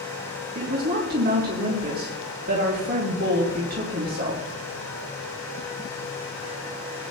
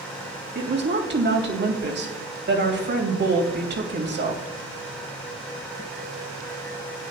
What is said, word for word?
It was not to Mount Olympus that our friend Bold betook himself.